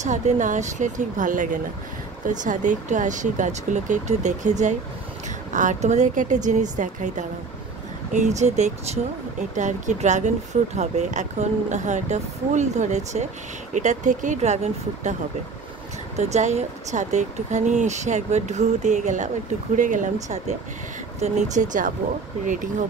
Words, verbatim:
ছাদে না আসলে ঠিক ভাল লাগে না, তো ছাদে একটু আসি, গাছগুলোকে একটু দেখে যাই। আর তোমাদেরকে একটা জিনিস দেখাই, দাঁড়াও। এই যে দেখছো, এটা আর কি ড্রাগন ফ্রুট হবে এখন। হ্যাঁ, এটা ফুল ধরেছে, এটার থেকেই ড্রাগন ফ্রুটটা হবে। তো যাই হোক, ছাদে একটুখানি এসে একবার ঢু দিয়ে গেলাম, একটু ঘুরে গেলাম ছাদে। তো নিচে যাব, রেডি হব,